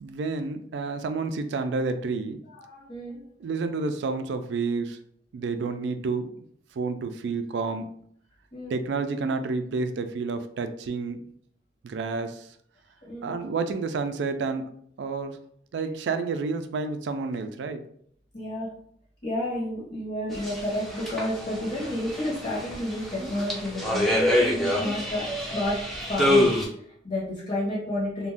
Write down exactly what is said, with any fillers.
When uh, someone sits under the tree, listen to the sounds of waves. They don't need to phone to feel calm. Mm, Technology cannot replace the feel of touching grass mm, and watching the sunset and or like sharing a real smile with someone else, right? yeah, yeah, you you are you are correct because but even nature is starting to use technology. The Oh yeah, there you go. Smart, smart farming, Dude. then this climate monitoring.